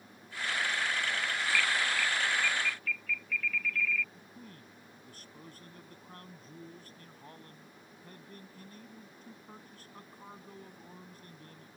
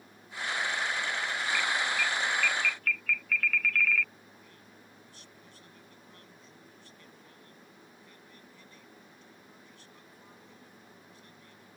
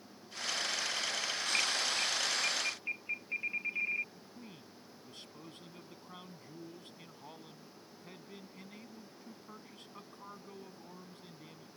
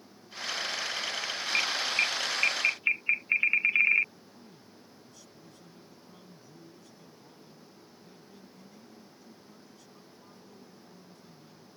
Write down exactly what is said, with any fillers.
Disposing of the crown jewels in Holland had been enabled to purchase a cargo of arms and ammunition.